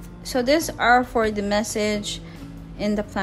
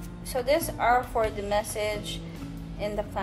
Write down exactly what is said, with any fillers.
So these are for the message in the plan.